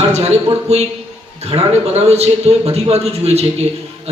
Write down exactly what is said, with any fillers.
જ્યારે પણ કોઈ ઘડાને બનાવે છે તો એ બધી બાજુ જુએ છે કે